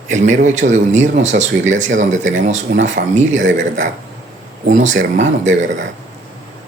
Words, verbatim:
El mero hecho de unirnos a su iglesia donde tenemos una familia de verdad, unos hermanos de verdad,